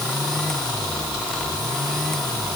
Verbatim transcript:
(no speech)